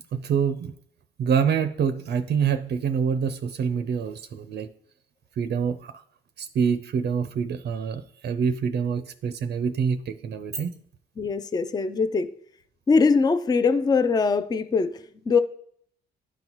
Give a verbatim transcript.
So government, to- I think, had taken over the social media also, like freedom of speech, freedom of freedom, uh, every freedom of expression, everything is taken away, right? Yes, yes, everything. There is no freedom for uh, people. Though